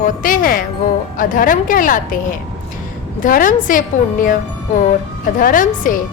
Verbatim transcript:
होते हैं वो अधर्म कहलाते हैं। धर्म से पुण्य और अधर्म से